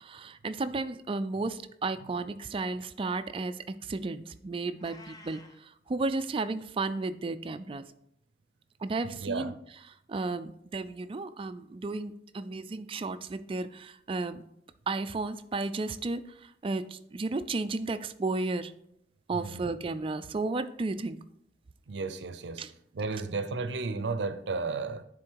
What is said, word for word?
And sometimes uh, most iconic styles start as accidents made by people who were just having fun with their cameras. And I've seen Yeah. um them, you know, um, doing amazing shots with their uh, iPhones by just, uh, uh, you know, changing the exposure of uh, camera. So, what do you think? Yes, yes, yes. There is definitely, you know, that. Uh,